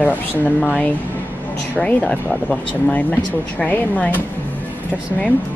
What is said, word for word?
option than my tray that I've got at the bottom, my metal tray in my dressing room.